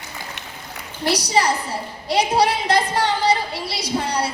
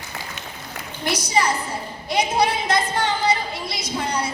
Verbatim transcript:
Mishra sir, એ ધોરણ દસ માં અમારું ઇંગ્લિશ ભણાવે